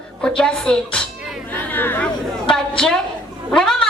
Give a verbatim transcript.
Who just it? Budget? Wala